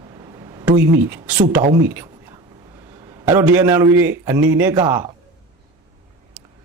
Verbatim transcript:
တွေးမိတယ်ဆူတောင်းမိတယ်ပေါ့ဗျာအဲ့တော့ D N L တွေအနေနဲ့က